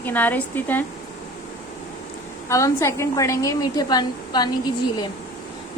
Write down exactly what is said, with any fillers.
किनारे स्थित हैं। अब हम सेकंड पढ़ेंगे मीठे पान, पानी की झीलें।